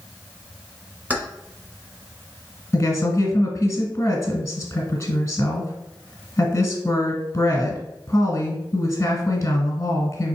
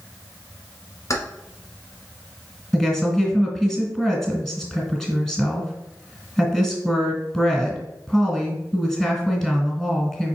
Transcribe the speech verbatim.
I guess I'll give him a piece of bread, said Missus Pepper to herself. At this word, bread, Polly, who was halfway down the hall, came